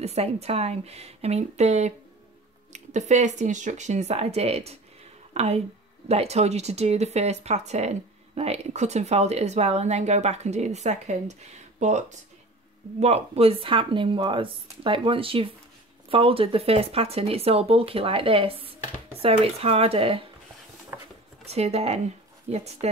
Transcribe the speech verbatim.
the same time. I mean, the the first instructions that I did, I like told you to do the first pattern, like cut and fold it as well, and then go back and do the second. But what was happening was, like, once you've folded the first pattern, it's all bulky like this, so it's harder to then you have to then